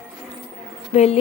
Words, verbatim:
వెళ్ళి